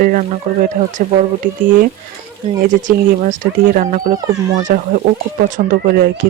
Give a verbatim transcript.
রান্না করবো। এটা হচ্ছে বরবটি দিয়ে এই যে চিংড়ি মাছটা দিয়ে রান্না করলে খুব মজা হয়, ও খুব পছন্দ করে আর কি।